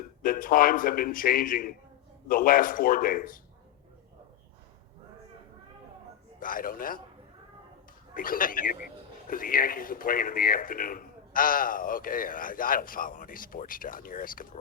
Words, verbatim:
the times have been changing the last four days? I don't know. Because the Yankees, because the Yankees are playing in the afternoon. Oh, okay. I, I don't follow any sports, John. You're asking the